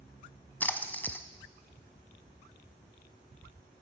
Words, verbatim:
(no speech)